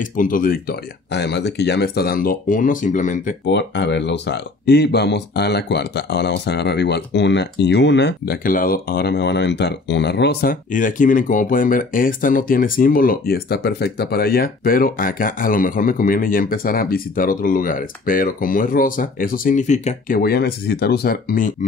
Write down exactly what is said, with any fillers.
puntos de victoria. Además de que ya me está dando uno simplemente por haberla usado. Y vamos a la cuarta. Ahora vamos a agarrar igual una y una. De aquel lado ahora me van a aventar una rosa. Y de aquí miren, como pueden ver, esta no tiene símbolo y está perfecta para allá. Pero acá a lo mejor me conviene ya empezar a visitar otros lugares. Pero como es rosa, eso significa que voy a necesitar usar mi